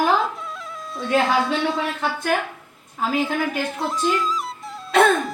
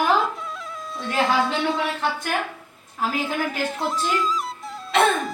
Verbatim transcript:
ওই যে হাজবেন্ড ওখানে খাচ্ছে, আমি এখানে টেস্ট করছি।